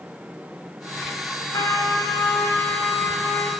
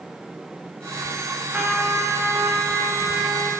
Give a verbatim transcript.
(no speech)